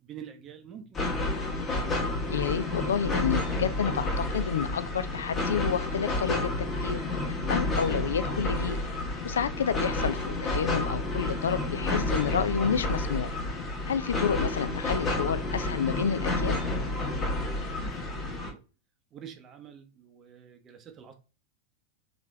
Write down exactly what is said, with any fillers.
بين الأجيال ممكن يا ريت والله يعني بجد أنا باعتقد إن أكبر تحدي هو اختلاف طريقة التفكير وأولويات كل جيل، وساعات كده بيحصل سوء تفاهم أو كل طرف بيحس إن رأيه مش مسموع. هل في طرق مثلا تخلي الحوار أسهل ما بين الأجيال؟ أكيد في ورش العمل وجلسات العطف